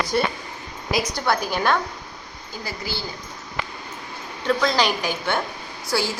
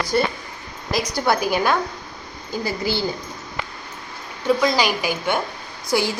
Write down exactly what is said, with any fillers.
வந்துருச்சு. நெக்ஸ்ட்டு பார்த்திங்கன்னா இந்த green triple nine type. So இது